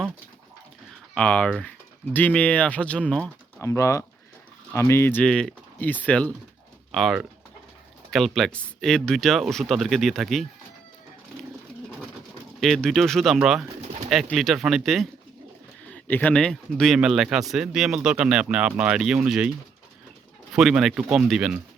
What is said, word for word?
আর ডিমে আসার জন্য আমরা আমি যে ইসেল আর ক্যালপ্লেক্স এই দুইটা ওষুধ তাদেরকে দিয়ে থাকি। এই দুইটা ওষুধ আমরা এক লিটার পানিতে, এখানে দুই এম এল লেখা আছে, দুই এম এল দরকার নেই, আপনি আপনার আইডিয়া অনুযায়ী পরিমাণ একটু কম দিবেন,